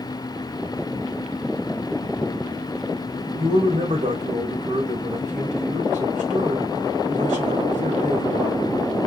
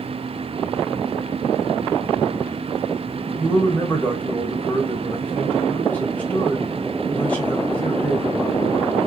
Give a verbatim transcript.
You will remember, Doctor Oldenburg, that when I came to you as a restorer, I mentioned on the third day of